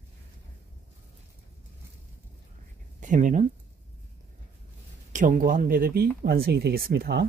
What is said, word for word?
되면은 견고한 매듭이 완성이 되겠습니다.